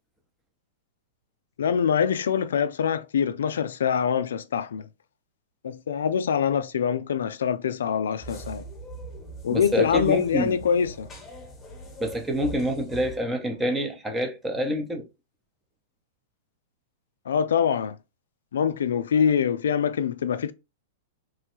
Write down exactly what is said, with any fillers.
لا، من مواعيد الشغل فهي بصراحة كتير، اتناشر ساعة وأنا مش هستحمل. بس هدوس على نفسي بقى، ممكن أشتغل تسعة ولا عشر ساعات. بس وبيئة اكيد العمل يعني ممكن كويسة. بس اكيد ممكن ممكن تلاقي في اماكن تاني حاجات اقل من كده. اه طبعا، ممكن. وفي وفي أماكن بتبقى فيه